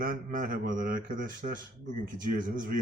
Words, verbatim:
Ben merhabalar arkadaşlar. Bugünkü cihazımız